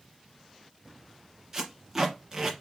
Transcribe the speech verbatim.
(no speech)